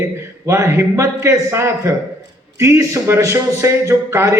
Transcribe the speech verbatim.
वह हिम्मत के साथ तीस वर्षों से जो कार्य